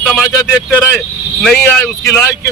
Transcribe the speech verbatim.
तमाशा देखते रहे, नहीं आए, उसकी लड़ाई